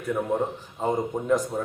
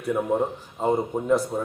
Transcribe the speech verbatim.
number ಅವರು ಪುಣ್ಯ ಸ್ಮರಣೆ